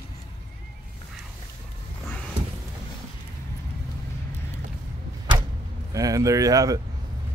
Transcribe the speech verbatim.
And there you have it.